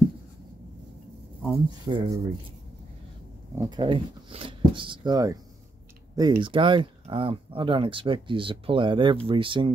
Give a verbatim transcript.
on furry. Okay, so there you go. Um, I don't expect you to pull out every single